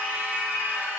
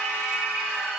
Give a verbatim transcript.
(no speech)